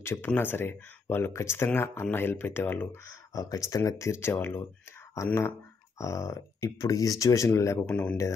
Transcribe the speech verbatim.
చెప్పున్నా సరే వాళ్ళు ఖచ్చితంగా అన్న హెల్ప్ అయితే వాళ్ళు ఖచ్చితంగా తీర్చేవాళ్ళు. అన్న ఇప్పుడు ఈ సిచ్యువేషన్లో లేకుండా ఉండేది.